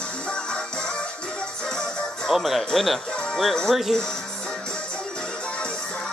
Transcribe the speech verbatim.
Oh my god, Anna, where, where are you?